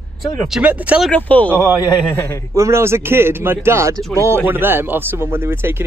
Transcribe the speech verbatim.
Telegraph Do you remember the telegraph pole? Oh, yeah, yeah, yeah. When I was a kid, my dad bought one of them off someone when they were taking